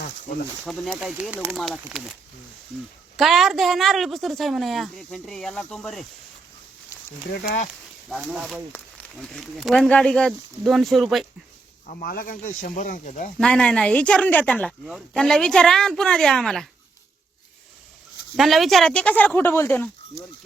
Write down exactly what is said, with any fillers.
ಕಬ್ಬು ಐತಿ ಲಘು ಮಾಲ್ ಹಾಕತ್ತಿಲ್ಲ काय अर्धे है नारळी पुस्तक आहे म्हणे या फेंट्री याला तोंबरे फेंट्रीटा वन गाडी का दोनशे रुपये आम्हाला काय शंभर अंक दा नाही नाही नाही विचारून द्या त्यांना त्यांना विचारा पुन्हा द्या आम्हाला त्यांना विचारा ते कशाला खोटं बोलते ना